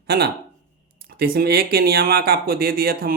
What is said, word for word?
है ना। तो इसमें एक के नियामक आपको दे दिया था